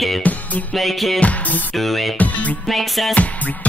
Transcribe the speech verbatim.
it, make it, do it, makes us